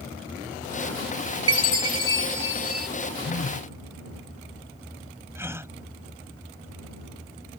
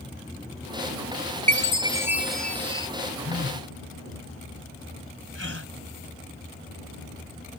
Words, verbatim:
(no speech)